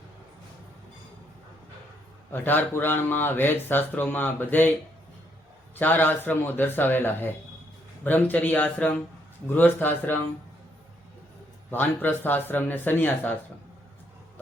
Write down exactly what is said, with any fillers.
અઢાર પુરાણમાં, વેદ શાસ્ત્રોમાં બધે ચાર આશ્રમો દર્શાવેલા છે. બ્રહ્મચર્ય આશ્રમ, ગૃહસ્થ આશ્રમ, વાનપ્રસ્થ આશ્રમ ને સંન્યાસ આશ્રમ.